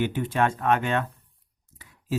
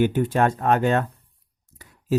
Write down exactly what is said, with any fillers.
Negative charge आ गया।